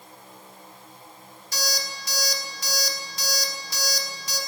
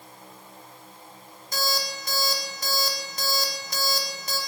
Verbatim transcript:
(no speech)